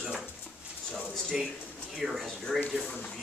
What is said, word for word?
So the state here has very different views.